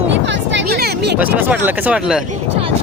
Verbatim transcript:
First class वाटलं. कसं वाटलं?